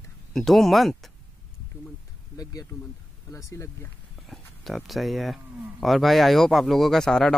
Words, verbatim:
दो month two month लग गया, टू मंथ प्लस ही लग गया, तब सही है। और भाई आई होप आप लोगों का सारा